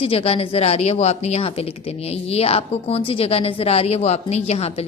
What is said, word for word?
सी जगह नज़र आ रही है वो आपने यहाँ पे लिख देनी है। ये आपको कौन सी जगह नज़र आ रही है वो आपने यहाँ पे